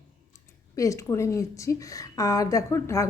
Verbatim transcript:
Paste করে নিচ্ছি। আর দেখো ঢাক